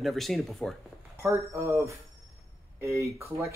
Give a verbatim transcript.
I've never seen it before. Part of a collection